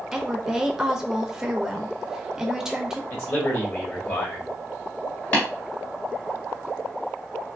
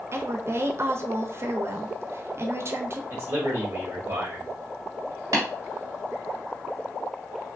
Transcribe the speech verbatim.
Edward bade Oswald farewell, and returned to... It's liberty we require.